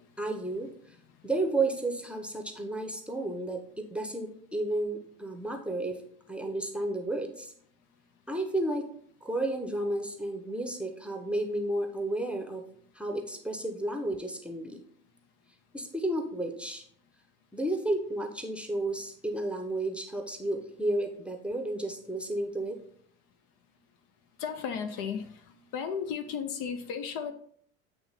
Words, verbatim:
I U, their voices have such a nice tone that it doesn't even uh, matter if I understand the words. I feel like Korean dramas and music have made me more aware of how expressive languages can be. Speaking of which, do you think watching shows in a language helps you hear it better than just listening to it? Definitely. When you can see facial